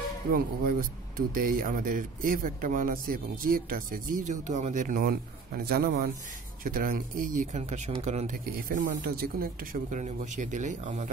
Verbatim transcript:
এবং উভয় বস্তুতেই আমাদের এফ একটা মান আছে এবং জি একটা আছে। জি যেহেতু আমাদের নন মানে জানা মান, সুতরাং এই এখানকার সমীকরণ থেকে এফ এর মানটা যে কোনো একটা সমীকরণে বসিয়ে দিলেই আমরা